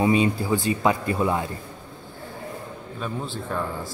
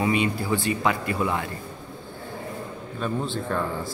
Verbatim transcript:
momenti così particolari. La musica